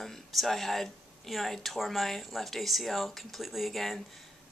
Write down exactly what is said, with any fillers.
Um, so I had, you know, I tore my left A C L completely again.